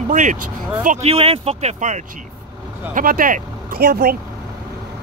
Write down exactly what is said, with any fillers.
bridge. Fuck you and fuck that fire chief. How about that, Corporal?